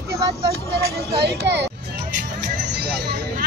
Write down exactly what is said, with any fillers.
उसके बाद परसों मेरा रिजल्ट है।